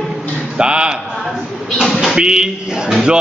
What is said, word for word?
答案 B。你说。